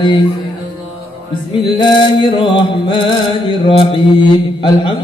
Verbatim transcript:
بسم الله الرحمن الرحيم. الحمد